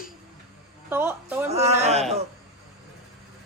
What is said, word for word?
โต๊ะโต๊ะเป็นพื้นนะ